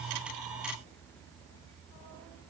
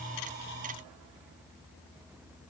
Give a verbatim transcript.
(no speech)